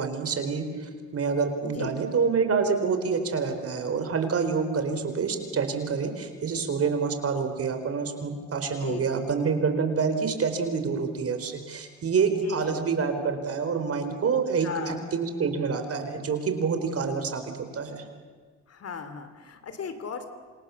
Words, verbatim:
पानी शरीर में अगर जी, डालें तो मेरे ख़्याल से बहुत ही अच्छा रहता है और हल्का योग करें सुबह स्ट्रेचिंग करें, जैसे सूर्य नमस्कार हो गया, पद्मासन हो गया, कंधे गर्दन पैर की स्ट्रेचिंग भी दूर होती है उससे। ये एक जी, आलस भी गायब करता है और माइंड को एक हाँ। एक्टिव स्टेज में लाता है, जो कि बहुत ही कारगर साबित होता है। हाँ, हाँ। अच्छा एक और